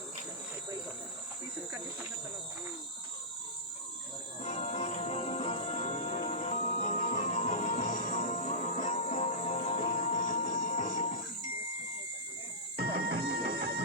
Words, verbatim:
(no speech)